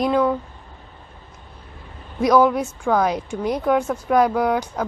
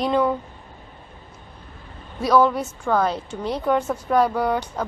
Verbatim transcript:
You know, we always try to make our subscribers